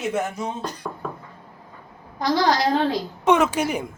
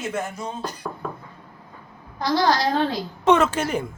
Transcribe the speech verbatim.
Iba ano? Ano, ano ni? Puro kilim.